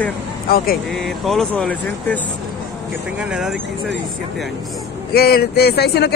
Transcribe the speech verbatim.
Okay. Eh, todos los adolescentes que tengan la edad de quince a diecisiete años. Eh, te está diciendo que